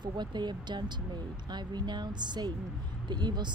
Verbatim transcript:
for what they have done to me. I renounce Satan, the evil